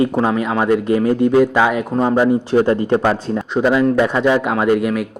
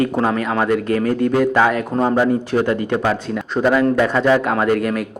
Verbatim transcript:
Konami আমাদের গেমে দিবে তা এখনো আমরা নিশ্চয়তা দিতে পারছি না। সুতরাং দেখা যাক আমাদের গেমে